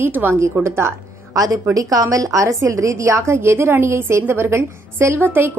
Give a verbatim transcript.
Seat வாங்கி கொடுத்தார். அது பிடிக்காமல் அரசியல் ரீதியாக எதிர் அணியை சேர்ந்தவர்கள் செல்வத்தை